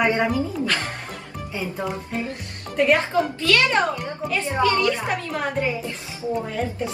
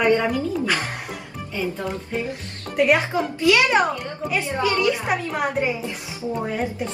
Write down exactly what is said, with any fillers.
Era mi niña. Entonces... ¡Te quedas con Piero! ¡Es pierista mi madre! ¡Qué fuerte!